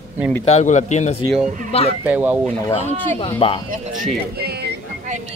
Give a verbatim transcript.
Me invita a algo a la tienda si yo va. Le pego a uno, va. Va, chido.